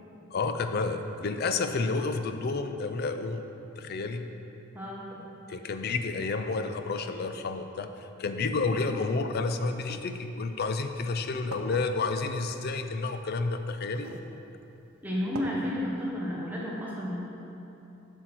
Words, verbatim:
آه، كانت م للأسف اللي وقف ضدهم أولياء الأمور، تخيّلي؟ كان كان بييجي أيام وائل الأبراشي الله يرحمه وبتاع، كان بييجوا أولياء الأمور أنا سمعت بتشتكي، وأنتم عايزين تفشّلوا الأولاد وعايزين إزاي تمنعوا الكلام ده، تخيّلي؟ لإن هُم عارفين إن مستقبل أولادهم أصلًا